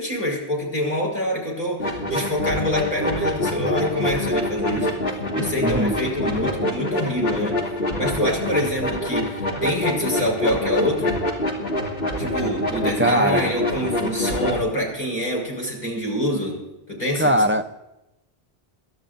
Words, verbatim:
porque tem uma outra hora que eu tô desfocado, vou lá e pego o celular e começo a fazer isso. Não sei, então é um efeito muito, muito horrível, né? Mas tu acha, por exemplo, que tem rede social pior que a outra? Tipo, o design, ou como funciona, ou pra quem é, o que você tem de uso? Tu tem esse? Cara,